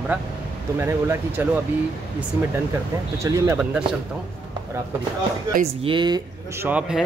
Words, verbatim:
Camera, तो मैंने बोला कि चलो अभी इसी में डन करते हैं। तो चलिए मैं अब अंदर चलता हूँ और आपको दिखाता हूँ। गाइस ये शॉप है